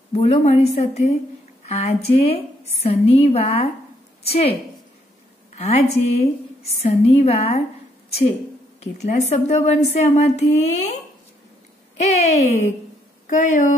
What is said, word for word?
બોલો મારી સાથે, આજે શનિવાર છે. આજે શનિવાર છે. કેટલા શબ્દો બનશે આમાંથી? એક. કયો?